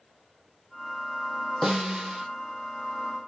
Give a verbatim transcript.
(no speech)